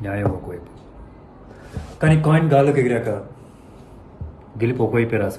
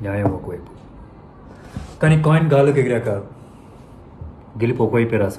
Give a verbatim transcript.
న్యాయం ఒకవైపు, కానీ కాయిన్ గాల్లోకి ఎగిరాక గెలుపు ఒకవైపే రాసా.